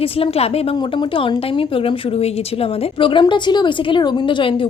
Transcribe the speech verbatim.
গেছিলাম ক্লাবে এবং মোটামুটি অন টাইমই প্রোগ্রাম শুরু হয়ে গিয়েছিল আমাদের। প্রোগ্রামটা ছিল বেসিক্যালি রবীন্দ্র জয়ন্তী